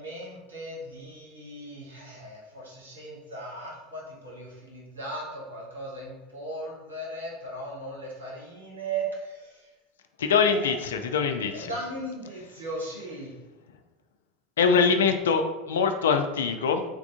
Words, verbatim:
Mente di eh, forse senza acqua, tipo liofilizzato, qualcosa in polvere, però non le farine. Ti do l'indizio, ti do l'indizio. Dammi un indizio, sì. È un alimento molto antico